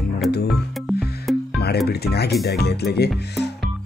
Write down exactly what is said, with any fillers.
ಮಾಡೋದು ಮಾಡೇ ಬಿಡ್ತೀನಿ ಆಗಿದ್ದಾಗಲಿ ಅತ್ಲಾಗೆ